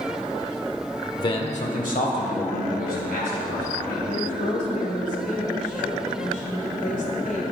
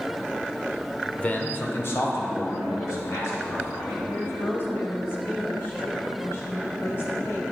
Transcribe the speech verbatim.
Then something soft and warm is passing.